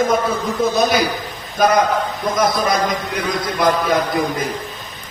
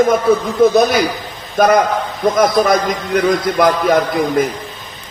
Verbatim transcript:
মাত্র দুটো দলই তারা প্রকাশ্য রাজনীতিতে রয়েছে, বাকি আর কেউ নেই।